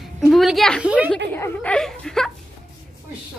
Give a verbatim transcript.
भूल गया